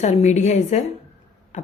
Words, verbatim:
तर मीठ घ्यायचं आहे.